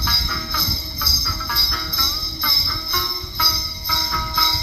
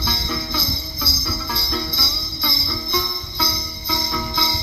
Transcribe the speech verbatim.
(no speech)